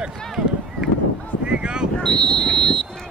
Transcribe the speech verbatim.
There you go.